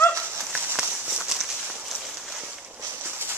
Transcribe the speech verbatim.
(no speech)